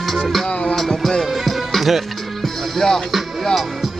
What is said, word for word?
Ja, vado bene. Andiamo, andiamo.